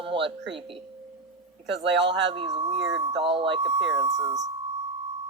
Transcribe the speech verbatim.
somewhat creepy, because they all have these weird doll-like appearances.